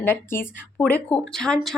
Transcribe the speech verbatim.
नक्कीच पुढे खूप छान छान